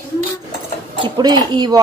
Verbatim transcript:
ఇప్పుడు ఈ